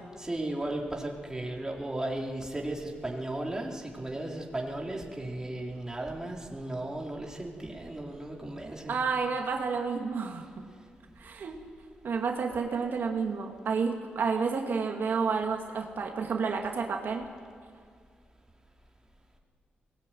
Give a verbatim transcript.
Sí, igual pasa que luego hay series españolas y comediantes españoles que nada más no, no les entiendo, no me convencen. Ay, me pasa lo mismo. Me pasa exactamente lo mismo. Hay, hay veces que veo algo, por ejemplo, La Casa de Papel.